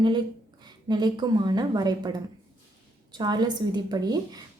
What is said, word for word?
நிலை நிலைக்குமான வரைபடம். சார்லஸ் விதிப்படி